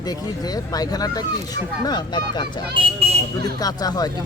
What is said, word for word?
দেখি যে পায়খানাটা কি শুকনা না কাঁচা। যদি কাঁচা হয়